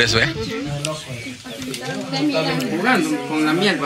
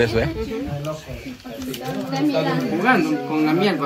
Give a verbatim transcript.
Eso, ¿eh? Con la miel.